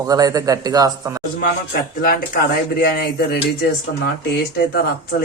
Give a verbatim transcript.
పొగలు అయితే గట్టిగా వస్తున్నాయి. మనం కత్తి లాంటి కడాయి బిర్యానీ అయితే రెడీ చేసుకున్నాం. టేస్ట్ అయితే రచ్చలేదు.